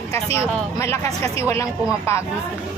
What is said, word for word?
Kasi malakas kasi walang pumapagod.